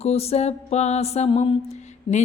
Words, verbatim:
குசப்பாசமும்